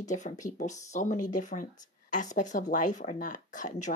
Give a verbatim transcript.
different people, so many different aspects of life are not cut and dry.